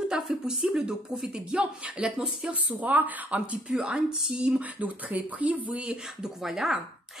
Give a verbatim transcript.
tout à fait possible, donc profitez bien. L'atmosphère sera un petit peu intime, donc très privée, donc voilà.